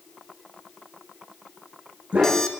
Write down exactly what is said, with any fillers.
(no speech)